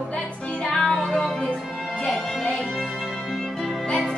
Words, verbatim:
Let's get out of this dead place. Let's